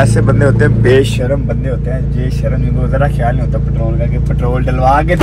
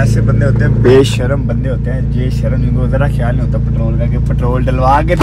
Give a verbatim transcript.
ऐसे बंदे होते हैं, बेशरम बंदे होते हैं, ये शर्म जिनको जरा ख्याल नहीं होता पेट्रोल का कि पेट्रोल डलवा के